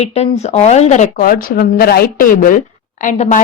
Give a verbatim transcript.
tightens all the records from the right table and the